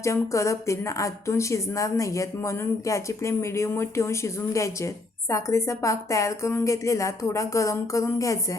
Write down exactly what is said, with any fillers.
चम करपतील ना आतून शिजणार नाही आहेत, म्हणून गॅसची फ्लेम मिडियमवर ठेवून शिजून घ्यायचे. साखरेचा पाक तयार करून घेतलेला थोडा गरम करून घ्यायचा आहे.